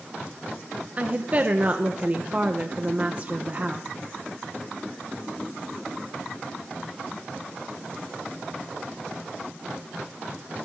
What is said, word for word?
I had better not look any farther for the master of the house.